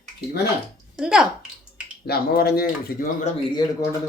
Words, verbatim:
ഷിജുമോനെ എന്താ അല്ല അമ്മ പറഞ്ഞ് ഷിജുമോൻ ഇവിടെ വീഡിയോ എടുക്കൊണ്ടെന്ന്